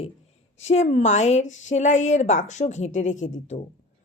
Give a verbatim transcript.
সে মায়ের সেলাইয়ের বাক্স ঘেঁটে রেখে দিত।